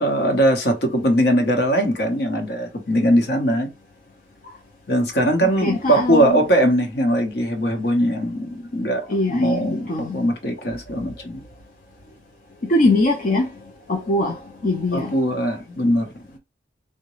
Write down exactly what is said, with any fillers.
eh, ada satu kepentingan negara lain kan yang ada kepentingan di sana. Dan sekarang kan Oke, Kak. Papua O P M nih yang lagi heboh-hebohnya yang nggak Iya, mau iya, betul. Papua merdeka segala macam. Itu di Biak ya? Papua, di Biak. Papua bener.